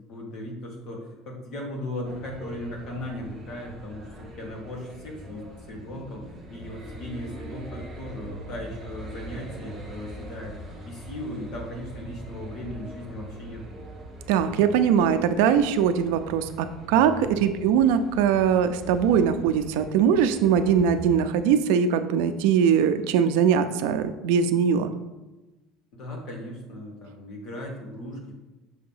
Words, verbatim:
Будет давить то, что как я буду отдыхать в то время, как она не отдыхает, потому что всё-таки она больше всех сидит с ребенком. И вот сидение с ребенком это тоже та еще занятие, которое съедает и силы, и там, конечно, личного времени в жизни вообще нет. Так, я понимаю. Тогда еще один вопрос. А как ребенок, э, с тобой находится? Ты можешь с ним один на один находиться и как бы найти, чем заняться без нее? Да, конечно, там играть, игрушки.